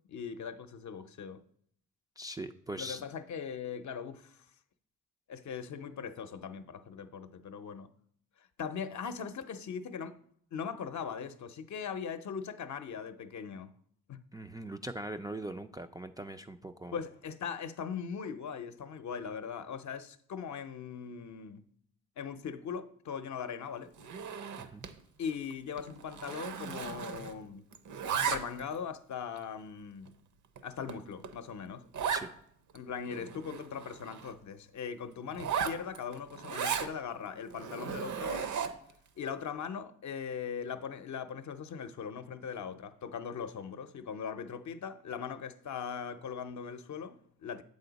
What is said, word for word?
y que da clases de boxeo. Sí, Lo que pues pasa que, claro, uff, es que soy muy perezoso también para hacer deporte, pero bueno. También, ah, ¿sabes lo que sí dice? Que no, no me acordaba de esto. Sí que había hecho lucha canaria de pequeño. ujú, lucha canaria no he oído nunca. Coméntame así un poco. Pues está, está muy guay, está muy guay, la verdad. O sea, es como en, en un círculo, todo lleno de arena, ¿vale? Ujú. Y llevas un pantalón como remangado hasta, mm, hasta el muslo, más o menos. Sí. En plan, y eres tú contra otra persona. Entonces, eh, con tu mano izquierda, cada uno con su mano izquierda agarra el pantalón del otro. Y la otra mano eh, la, pone, la ponéis los dos en el suelo, una enfrente de la otra, tocando los hombros. Y cuando el árbitro pita, la mano que está colgando en el suelo la